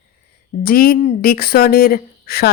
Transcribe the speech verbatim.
জিন ডিকসনের